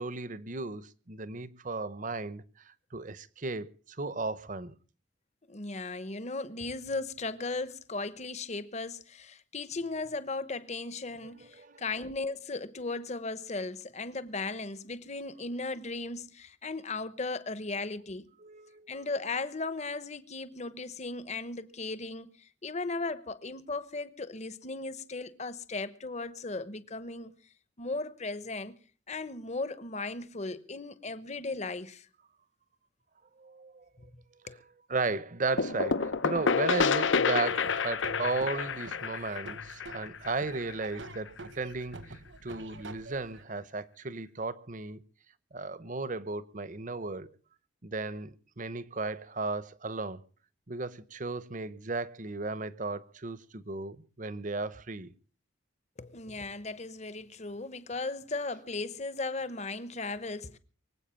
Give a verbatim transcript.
slowly reduce the need for mind to escape so often. Yeah, you know, these uh, struggles quietly shape us, teaching us about attention, kindness uh, towards ourselves, and the balance between inner dreams and outer reality. And uh, as long as we keep noticing and caring, even our po- imperfect listening is still a step towards uh, becoming more present and more mindful in everyday life. Right, that's right. You know, when I look back at all these moments, and I realize that pretending to listen has actually taught me uh, more about my inner world than many quiet hours alone, because it shows me exactly where my thoughts choose to go when they are free. Yeah, that is very true because the places our mind travels